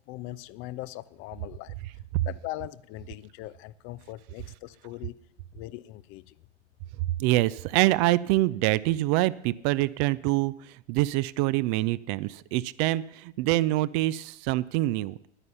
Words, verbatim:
Moments remind us of normal life. That balance between danger and comfort makes the story very engaging. Yes, and I think that is why people return to this story many times. Each time they notice something new.